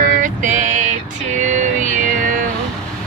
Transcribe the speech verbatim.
birthday to you.